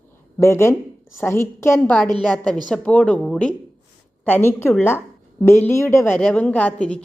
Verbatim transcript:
ഭഗൻ സഹിക്കാൻ പാടില്ലാത്ത വിശപ്പോടുകൂടി തനിക്കുള്ള ബലിയുടെ വരവും കാത്തിരിക്കും.